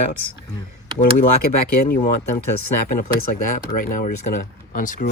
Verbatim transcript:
outs. Yeah. When we lock it back in, you want them to snap into place like that, but right now we're just gonna unscrew it.